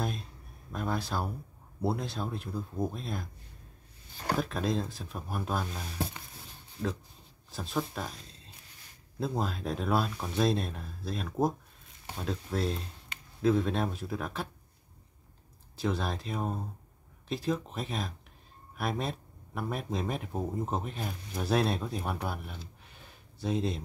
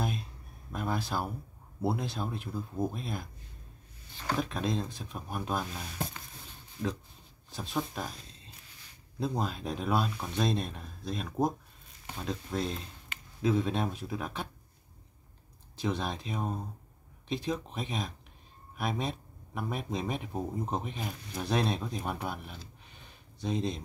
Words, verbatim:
ba ba sáu, bốn hai sáu để chúng tôi phục vụ khách hàng. Tất cả đây là sản phẩm hoàn toàn là được sản xuất tại nước ngoài, tại Đài Loan. Còn dây này là dây Hàn Quốc và được về đưa về Việt Nam, và chúng tôi đã cắt chiều dài theo kích thước của khách hàng, hai mét, năm mét, mười mét để phục vụ nhu cầu khách hàng. Và dây này có thể hoàn toàn là dây để